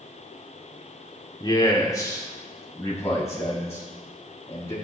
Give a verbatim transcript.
Yes, replied Sadness, and